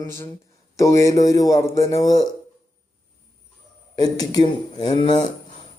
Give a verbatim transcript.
pension തുകയിൽ ഒരു വർധനവ് എത്തിക്കും എന്ന്